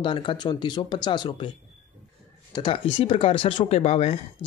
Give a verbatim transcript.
दान का चौंतीस सौ पचास रुपये तथा इसी प्रकार सरसों के भाव हैं